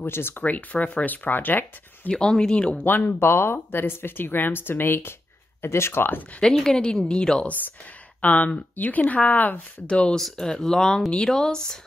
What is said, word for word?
which is great for a first project. You only need one ball that is fifty grams to make a dishcloth. Then you're gonna need needles. Um, you can have those uh, long needles